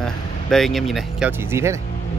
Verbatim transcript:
Đây anh em nhìn này, keo chỉ zin hết này.